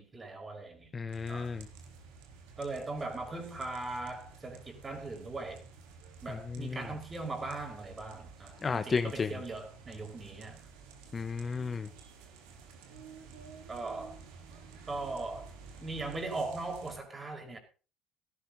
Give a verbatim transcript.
ที่แล้วอะไรอย่างเงี้ยก็เลยต้องแบบมาพึ่งพาเศรษฐกิจด้านอื่นด้วยแบบมีการท่องเที่ยวมาบ้างอะไรบ้างอ่าจริงจริงเที่ยวเยอะในยุคนี้อืมก็ก็นี่ยังไม่ได้ออกนอกโอซาก้าเลยเนี่ย